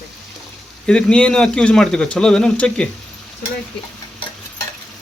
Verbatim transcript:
ಇದಕ್ಕೆ ನೀನು ಅಕ್ಕಿ ಯೂಸ್ ಮಾಡ್ತೀವಿ ಚಲೋವೇನೋ ಚಕ್ಕಿ ಚಲೋ ಅಕ್ಕಿ